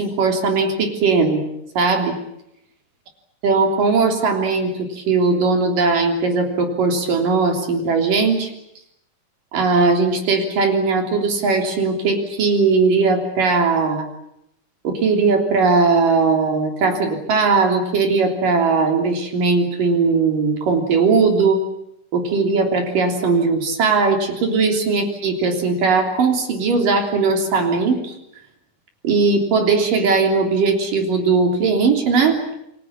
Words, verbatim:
com orçamento pequeno, sabe? Então, com o orçamento que o dono da empresa proporcionou, assim, pra gente, a gente teve que alinhar tudo certinho, o que que iria para o que iria para tráfego pago, o que iria para investimento em conteúdo, o que iria para criação de um site, tudo isso em equipe, assim, para conseguir usar aquele orçamento e poder chegar aí no objetivo do cliente, né?